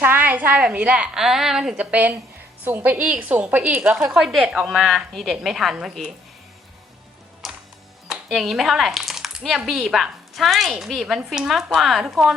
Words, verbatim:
ใช่ใช่แบบนี้แหละอ่ามันถึงจะเป็นสูงไปอีกสูงไปอีกแล้วค่อยๆเด็ดออกมานี่เด็ดไม่ทันเมื่อกี้อย่างนี้ไม่เท่าไหร่เนี่ยบีบอ่ะใช่บีบมันฟินมากกว่าทุกคน